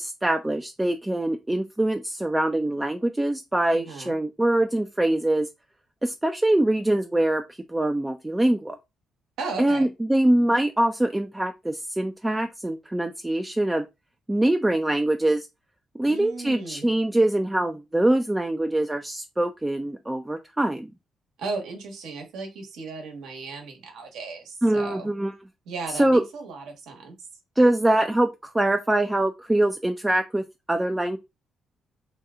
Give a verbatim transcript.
established, they can influence surrounding languages by Mhm. sharing words and phrases, especially in regions where people are multilingual. Oh, okay. And they might also impact the syntax and pronunciation of neighboring languages, leading to Mm. changes in how those languages are spoken over time. Oh, interesting. I feel like you see that in Miami nowadays. So, hmm yeah, that makes So, a lot of sense. does that help clarify how Creoles interact with other languages?